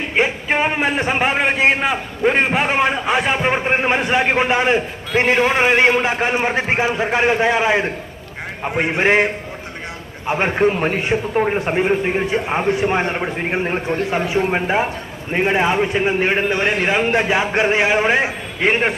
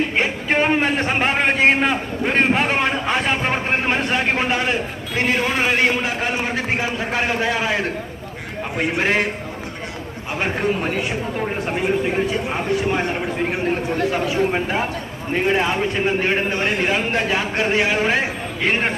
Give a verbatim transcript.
ഏറ്റവും നല്ല സംഭാവനകൾ ചെയ്യുന്ന ഒരു വിഭാഗമാണ് ആശാപ്രവർത്തകർ എന്ന് മനസ്സിലാക്കിക്കൊണ്ടാണ് പിന്നീട് ഓണറേറിയം ഉണ്ടാക്കാനും വർദ്ധിപ്പിക്കാനും സർക്കാരുകൾ തയ്യാറായത്. അപ്പൊ ഇവരെ അവർക്ക് മനുഷ്യത്വത്തോടുള്ള സമീപനം സ്വീകരിച്ച് ആവശ്യമായ നടപടി സ്വീകരിക്കണം. നിങ്ങൾക്ക് ഒരു സംശയവും വേണ്ട. നിങ്ങളുടെ ആവശ്യങ്ങൾ നേടുന്നവരെ നിരന്തര ജാഗ്രതയോടെ കേന്ദ്ര